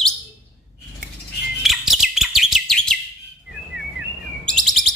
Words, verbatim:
(no speech)